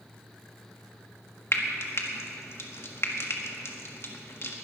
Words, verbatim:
(no speech)